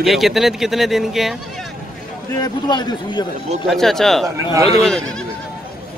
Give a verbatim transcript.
ये कितने कितने दिन के हैं? बुध वाले दिन सुई है। अच्छा अच्छा, बुध वाले दिन।